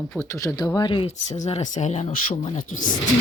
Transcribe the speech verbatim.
Компот уже доварюється. Зараз я гляну, що в мене тут стільки.